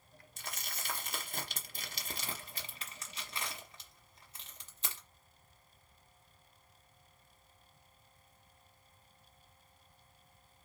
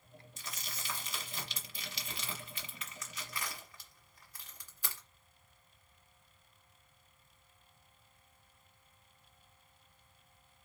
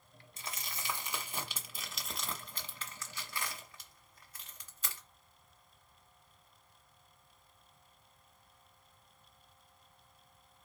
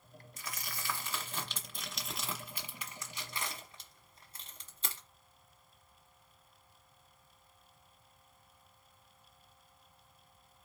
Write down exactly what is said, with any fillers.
(no speech)